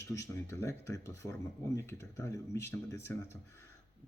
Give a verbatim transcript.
штучного інтелекту, і платформи ОМІК і так далі, омічна медицина, то